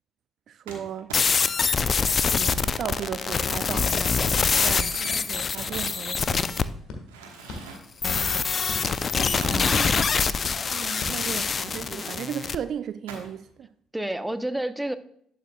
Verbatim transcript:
说，嗯，造这个国家造的这样没有发出任何的声音。那这个反正这个设定是挺有意思的。对，我觉得这个